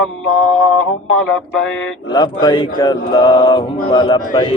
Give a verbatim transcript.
اللهم لبيك لبيك اللهم لبيك